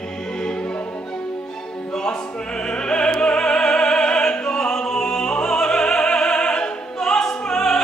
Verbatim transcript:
(no speech)